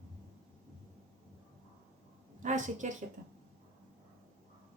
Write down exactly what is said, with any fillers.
Άσε και έρχεται.